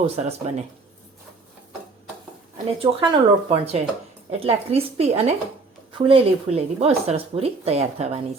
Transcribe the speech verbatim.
બહુ સરસ બને. અને ચોખાનો લોટ પણ છે એટલે ક્રિસ્પી અને ફૂલેલી ફૂલેલી બહુ સરસ પૂરી તૈયાર થવાની છે.